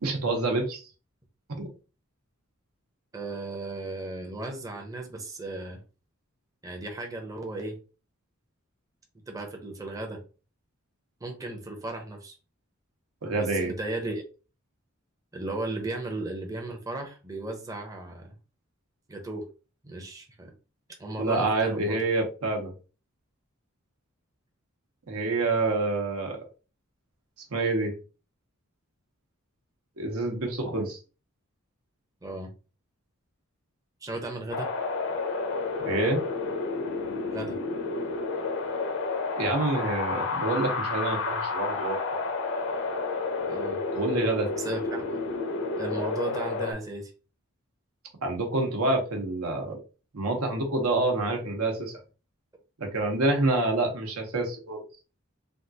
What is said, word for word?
مش هتوزع بيبس؟ أه نوزع على الناس بس أه يعني دي حاجة اللي هو ايه، بتبقى في ال- في الغدا، ممكن في الفرح نفسه. غدا بس ايه؟ بتهيألي اللي هو اللي بيعمل اللي بيعمل فرح بيوزع جاتوه، مش ح- الموضوع لا مختلف عادي، برضه. هي بتاع ده، هي اسمها ايه دي؟ ازازة بيبسي خلص. اه، مش ناوي تعمل غدا؟ ايه؟ غدا. يا عم بقول لك مش هنعمل فرش برضه وقتها. اه، تقول لي غدا؟ بس الموضوع ده عندنا أساسي. عندكم انتوا بقى في المناطق عندكم ده، اه انا عارف ان ده اساسي، لكن عندنا احنا لا، مش اساسي خالص.